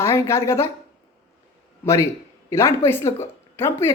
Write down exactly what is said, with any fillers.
సహాయం కాదు కదా. మరి ఇలాంటి పరిస్థితులకు ట్రంప్